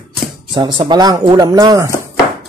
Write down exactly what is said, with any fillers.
Sarsa pa lang, ulam na.